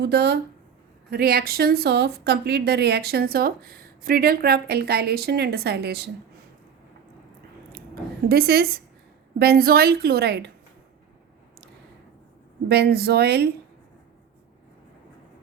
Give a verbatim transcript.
the reactions of, complete the reactions of Friedel-Crafts alkylation and acylation. This is benzoyl chloride. Benzoyl